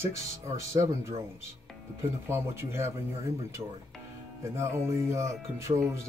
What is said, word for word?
six or seven drones, depending upon what you have in your inventory. It not only uh, controls